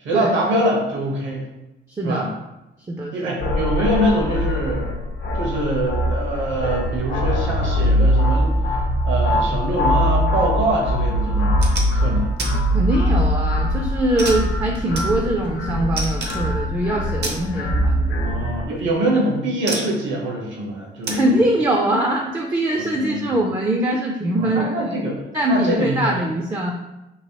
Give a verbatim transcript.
学到达标了就 OK，是吧？是的，是的，是的。有哎有没有那种就是就是呃，比如说像写个什么呃小论文啊、报告啊之类的这种课呢？肯定有啊，就是还挺多这种相关的课的，就要写的东西也是蛮多的。哦，有有没有那种毕业设计啊或者是什么的，就是肯定有啊，就毕业设计是我们应该是评分哦那那这个那占比这个应该最大的一项。